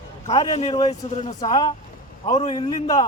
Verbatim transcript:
ಕಾರ್ಯನಿರ್ವಹಿಸಿದ್ರು ಸಹ ಅವರು ಇಲ್ಲಿಂದ